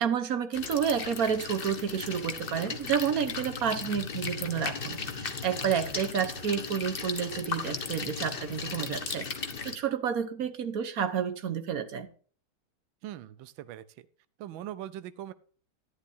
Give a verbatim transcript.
এমন সময় কিন্তু একেবারে ছোট থেকে শুরু করতে পারেন। যেমন একদিনে পাঁচ মিনিট নিজের জন্য রাখুন। একবার একটাই কাজকে করে করলে যদি দেখবেন যে চাপটা কিন্তু কমে যাচ্ছে। তো ছোট পদক্ষেপে কিন্তু স্বাভাবিক ছন্দে ফেরা যায়। হুম, বুঝতে পেরেছি। তো মনোবল যদি কমে